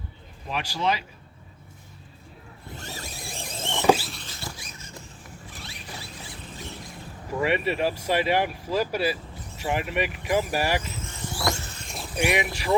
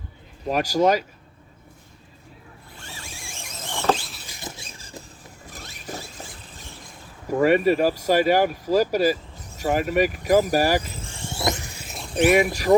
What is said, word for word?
Watch the light. Brendan upside down, flipping it, trying to make a comeback. And Troy